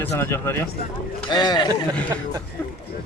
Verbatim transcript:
Sanacaklar ya. Ee.